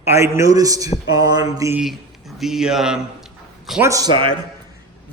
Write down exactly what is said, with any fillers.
I noticed on the, the um, clutch side